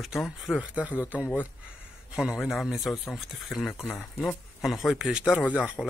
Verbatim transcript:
گفتم فروخته خودتون باید خانه‌های نام میسازم تفکر میکنم. نو خانه‌های پیشتر حاضر احوال